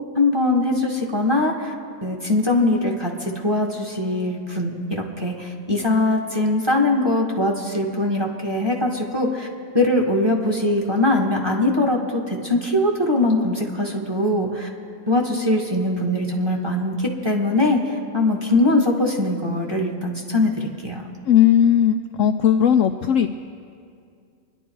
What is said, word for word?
한번 해 주시거나 그 짐 정리를 같이 도와주실 분 이렇게 이삿짐 싸는 거 도와주실 분 이렇게 해 가지고 글을 올려 보시거나 아니면 아니더라도 대충 키워드로만 검색하셔도 도와주실 수 있는 분들이 정말 많기 때문에 한번 긴 문 써 보시는 거를 일단 추천해 드릴게요. 음. 어 그런 어플이